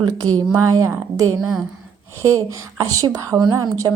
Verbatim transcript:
फुलकी माया देणं हे अशी भावना आमच्या